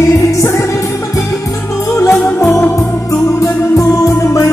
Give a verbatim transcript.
Sa